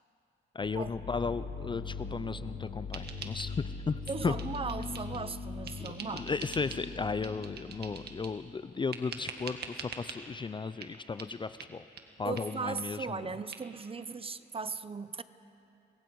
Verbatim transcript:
Aí eu no paddle, desculpa, mas não te acompanho. Não sei. Eu jogo mal, só gosto, mas jogo mal. Sim, sim. Ah, eu, eu, no, eu, eu de desporto só faço ginásio e gostava de jogar futebol. Paddle não é mesmo. Olha, nos tempos livres faço